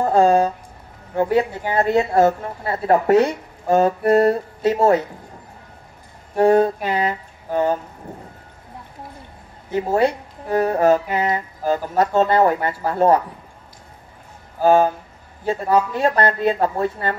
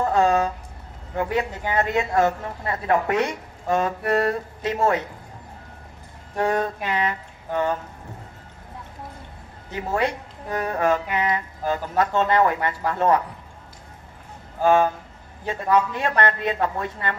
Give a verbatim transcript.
rồi biết thì ca riêng ở trong này thì đọc phí cứ ti mùi cứ ca ti muối cứ ca cầm nát con nào vậy mà bà lò giờ từ ngọc ní ban riêng ở môi năm